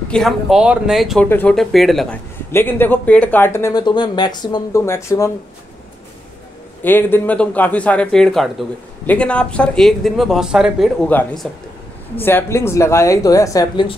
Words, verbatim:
कि हम और नए छोटे छोटे पेड़ लगाएं। लेकिन देखो पेड़ काटने में तुम्हें मैक्सिमम टू मैक्सिमम एक दिन में तुम काफी सारे पेड़ काट दोगे, लेकिन आप सर एक दिन में बहुत सारे पेड़ उगा नहीं सकते। सैपलिंग्स लगाया ही तो है, सैपलिंग्स